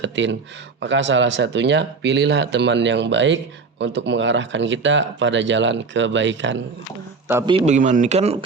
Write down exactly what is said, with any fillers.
deketin. Maka salah satunya pilihlah teman yang baik untuk mengarahkan kita pada jalan kebaikan. Tapi bagaimana nih kan